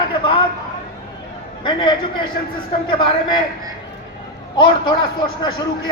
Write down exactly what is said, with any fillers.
के बाद मैंने एजुकेशन सिस्टम के बारे में और थोड़ा सोचना शुरू किया।